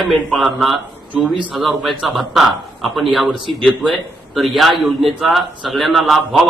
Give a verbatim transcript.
मेंढपाळांना चोवीस हजार रुपयाचा भत्ता आपण यावर्षी देतोय. तर या योजनेचा सगळ्यांना लाभ व्हावा